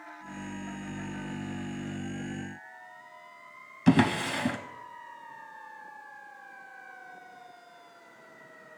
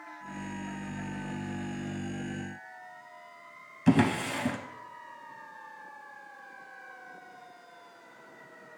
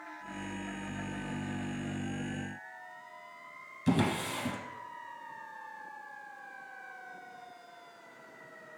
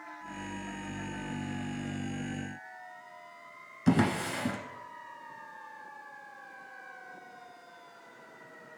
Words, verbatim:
(no speech)